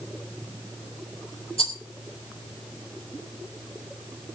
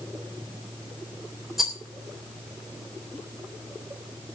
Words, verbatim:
(no speech)